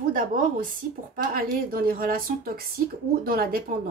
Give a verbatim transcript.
Tout d'abord aussi pour pas aller dans des relations toxiques ou dans la dépendance.